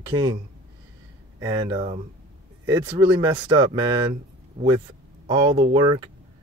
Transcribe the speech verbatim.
King. And um, it's really messed up, man, with all the work